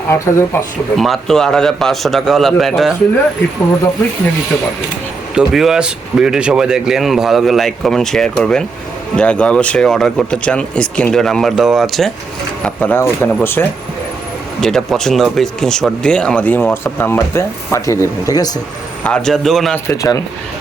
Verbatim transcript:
আট হাজার পাঁচশো টাকা, মাত্র আট হাজার পাঁচশো টাকা হলো আপনার এটা, এই পণ্যটা আপনি কিনে নিতে পারবেন। তো ভিউয়ার্স, ভিডিওটি সবাই দেখলেন, ভালো করে লাইক কমেন্ট শেয়ার করবেন। যারা ঘরে বসে অর্ডার করতে চান স্ক্রিন দিয়ে নাম্বার দেওয়া আছে, আপনারা ওখানে বসে যেটা পছন্দ হবে স্ক্রিনশট দিয়ে আমাদের এই হোয়াটসঅ্যাপ নাম্বারতে পাঠিয়ে দেবেন, ঠিক আছে। আর যারা দোকানে আসতে চান